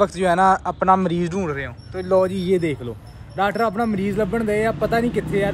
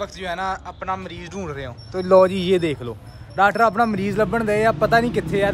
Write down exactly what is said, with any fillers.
वक्त जो है ना अपना मरीज़ ढूंढ रहे हो। तो लो जी ये देख लो, डॉक्टर अपना मरीज़ लभन दे या पता नहीं कितने है।